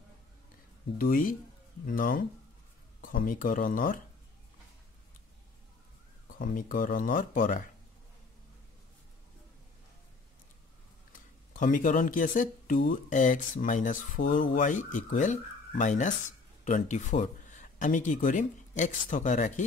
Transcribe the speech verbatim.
দুই নং সমীকৰণৰ সমীকৰণৰ পৰা সমীকৰণ কি আছে two x minus four y equal minus twenty-four আমি কি কৰিম x থকা ৰাখি